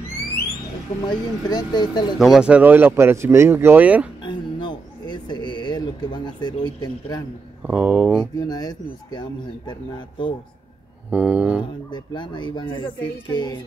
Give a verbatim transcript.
Como ahí enfrente, ahí está la... ¿No va a ser hoy la operación? ¿Me dijo que hoy era? No, ese es lo que van a hacer hoy temprano. Oh. Y de una vez nos quedamos internados todos. Oh. Ah, de plano ahí van a decir que...